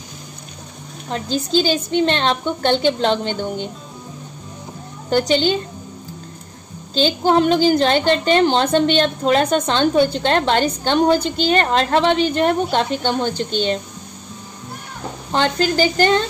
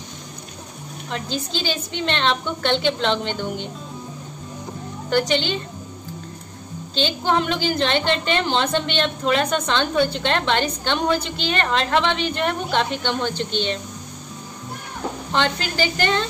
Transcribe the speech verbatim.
और जिसकी रेसिपी मैं आपको कल के ब्लॉग में दूंगी। तो चलिए केक को हम लोग एंजॉय करते हैं। मौसम भी अब थोड़ा सा शांत हो चुका है, बारिश कम हो चुकी है और हवा भी जो है वो काफ़ी कम हो चुकी है। और फिर देखते हैं